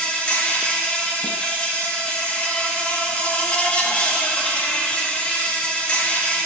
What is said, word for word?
(no speech)